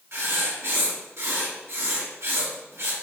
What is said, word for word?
(no speech)